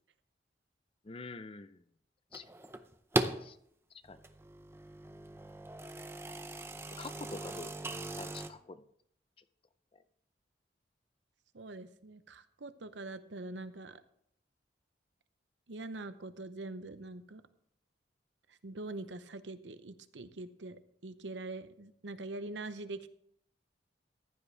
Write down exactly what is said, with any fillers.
うん。確かに。確かに。過去とかどうですか？過去にちょっとね。そうですね。過去とかだったらなんか嫌なこと全部なんかどうにか避けて生きていけていけられなんかやり直しでき